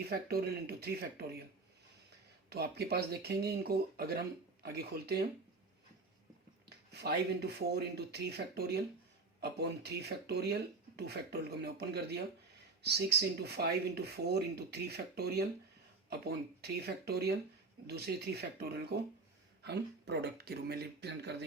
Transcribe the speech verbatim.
Factorial into three factorial. तो आपके पास देखेंगे इनको अगर हम आगे खोलते हैं, five into four into three factorial upon three factorial, two factorial को हमने ओपन कर दिया, six into five into four into three factorial upon three factorial, दूसरे थ्री फैक्टोरियल को हम प्रोडक्ट के रूप में रिप्रेजेंट कर देंगे।